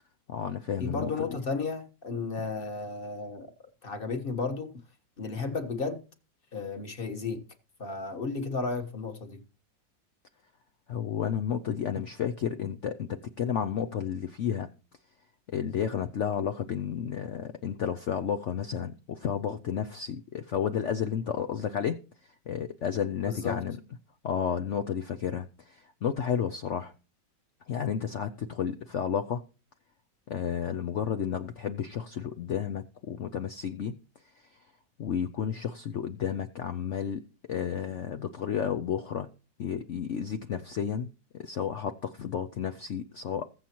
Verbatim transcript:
اه انا في فاهم برضو النقطة نقطة دي. تانية ان آه، عجبتني برضو، ان اللي يحبك بجد آه، مش هيأذيك. فقول لي كده رأيك في النقطة دي. هو انا النقطة دي انا مش فاكر، انت انت بتتكلم عن النقطة اللي فيها، اللي هي كانت لها علاقة بين آه، انت لو في علاقة مثلا وفيها ضغط نفسي، فهو ده الأذى اللي انت قصدك عليه. آه، الأذى الناتج عن بالظبط. ال- اه النقطة دي فاكرها. نقطة حلوة الصراحة. يعني انت ساعات تدخل في علاقة آه، لمجرد انك بتحب الشخص اللي قدامك ومتمسك بيه، ويكون الشخص اللي قدامك عمال آه، بطريقة او بأخرى ي- يأذيك نفسيا، سواء حطك في ضغط نفسي، سواء